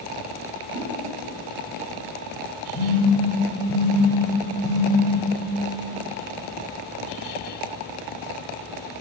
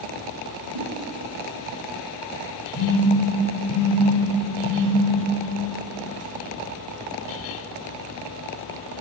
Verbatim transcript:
(no speech)